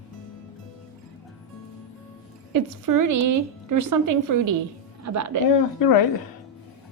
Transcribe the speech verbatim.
It's fruity. There's something fruity about it. Yeah, you're right.